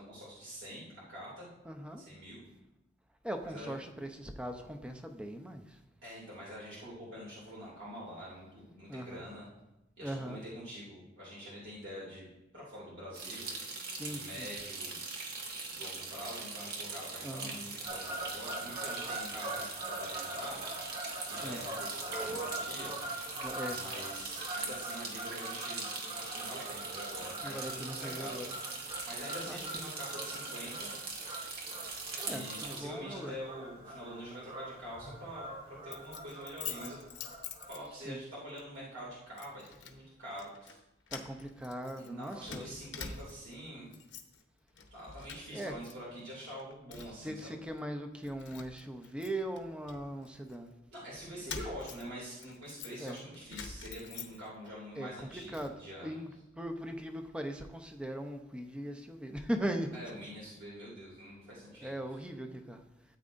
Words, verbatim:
um consórcio de cem a carta, uhum. cem mil. É, o consórcio para esses casos compensa bem mais. É, então, mas a gente colocou o pé no chão e falou, não, calma lá, é muito, muita uhum. grana. E acho uhum. que eu comentei contigo, a gente ainda tem ideia de ir pra fora do Brasil, sim, médio, longo prazo, não vai nos lugar pra ficar uhum. muito agora, muito tempo pra entrar pra apresentar, e tem essa coisa de dia, mas deve ser uma dica que a gente não vai fazer agora. Agora aqui não sei agora. Mas ainda assim a gente tem uma carta de cinquenta. É, e possivelmente até o final do ano a gente vai trocar de carro só pra, pra ter alguma coisa melhorinha. Mas falar pra você, a gente tá olhando no mercado de carro, vai ter tudo muito caro. Tá complicado, e nossa. dois cinquenta assim, tá, tá meio difícil, é. Mas por aqui de achar algo bom assim. Você quer mais o que? Um S U V ou uma, um sedã? Não, S U V seria ótimo, né? Mas com esse preço é. Eu acho muito difícil. Seria muito um carro já muito é mais complicado. Antigo. Complicado. Por, por incrível que pareça, consideram um Kwid S U V. É, o Mini S U V, meu Deus, não faz sentido. É horrível aquele carro.